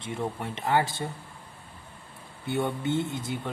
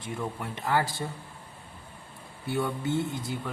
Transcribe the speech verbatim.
Zero point આઠ છે. પી of B is equal